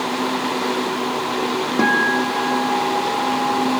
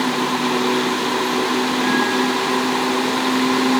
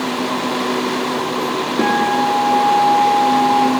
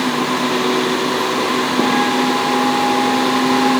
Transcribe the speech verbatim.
(no speech)